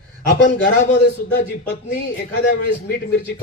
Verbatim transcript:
आपण घरामध्ये सुद्धा जी पत्नी एखाद्या वेळेस मीठ मिरची